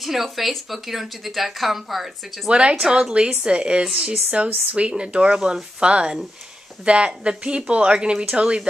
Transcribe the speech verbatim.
You know, Facebook, you don't do the .com part, so just... What I told Lisa is she's so sweet and adorable and fun that the people are going to be totally...